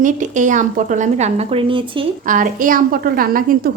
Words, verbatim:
Minute এই আম পটল আমি রান্না করে নিয়েছি। আর এই আম পটল রান্না কিন্তু